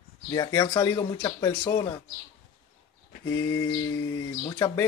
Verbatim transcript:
De aquí han salido muchas personas y muchas veces